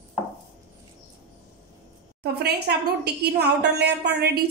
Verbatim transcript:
तो फ्रेंड्स, આપણું ટીકીનું outer layer પણ રેડી